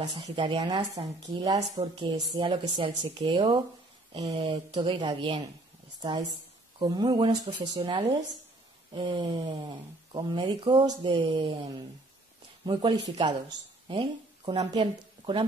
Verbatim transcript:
Las sagitarianas tranquilas porque sea lo que sea el chequeo, eh, todo irá bien. Estáis con muy buenos profesionales, eh, con médicos de, muy cualificados, ¿eh? con amplia, con amplia